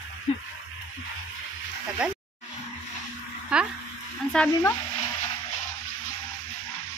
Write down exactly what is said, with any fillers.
Tagal? Ha? Ang sabi mo?